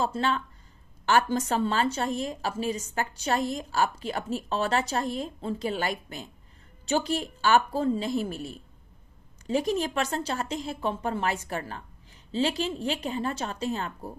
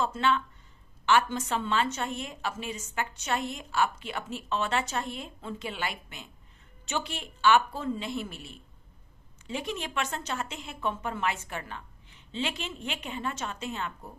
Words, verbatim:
अपना आत्मसम्मान चाहिए, अपनी रिस्पेक्ट चाहिए, आपकी अपनी औहदा चाहिए उनके लाइफ में, जो कि आपको नहीं मिली। लेकिन ये पर्सन चाहते हैं कॉम्प्रोमाइज करना, लेकिन ये कहना चाहते हैं आपको